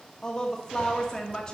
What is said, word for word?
Although the flowers and much